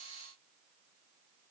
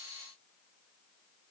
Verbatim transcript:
(no speech)